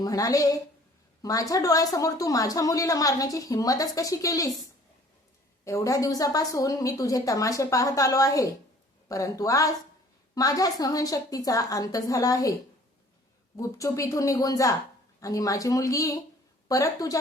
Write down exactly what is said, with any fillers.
म्हणाले, माझ्या डोळ्यासमोर तू माझ्या मुलीला मारण्याची हिंमतच कशी केलीस? एवढ्या दिवसापासून मी तुझे तमाशे पाहत आलो आहे, परंतु आज माझ्या सहनशक्तीचा अंत झाला आहे. गुपचूप इथून निघून जा आणि माझी मुलगी परत तुझ्या